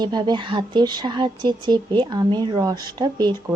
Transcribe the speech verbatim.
এভাবে হাতের সাহায্যে চেপে আমের রসটা বের করে